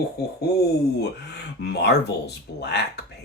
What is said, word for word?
Marvel's Black Panther.